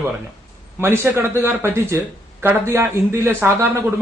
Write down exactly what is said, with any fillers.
പറഞ്ഞു. മനുഷ്യക്കടത്തുകാർ പറ്റിച്ച് കടത്തിയ ഇന്ത്യയിലെ സാധാരണ കുടുംബ